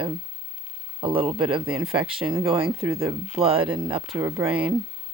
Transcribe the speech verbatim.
a, a little bit of the infection going through the blood and up to her brain.